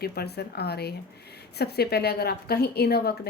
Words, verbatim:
के पर्सन आ रहे हैं। सबसे पहले अगर आप कहीं इन अ वर्क